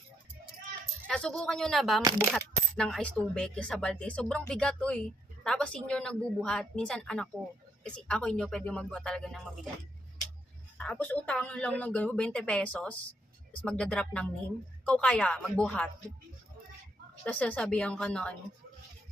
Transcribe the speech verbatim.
Nasubukan nyo na ba magbuhat ng ice tubig sa balde? Sobrang bigat to eh. Tapos senior nagbubuhat. Minsan anak ko. Kasi ako hindi pwede magbuhat talaga ng mabigat. Tapos utangan lang ng gano'n, twenty pesos. Tapos magdadrop ng name. Ikaw kaya magbuhat. Tapos sasabihan ka na ano.